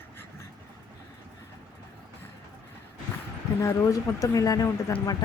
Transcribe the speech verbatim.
నా రోజు మొత్తం ఇలానే ఉంటుంది అనమాట.